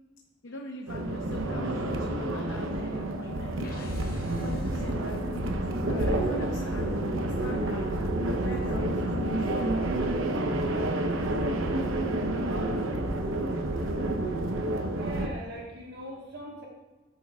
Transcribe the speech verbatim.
You don't really value yourself that much. And then you say that for them stand, stand up, and then Yeah, like you know, sometimes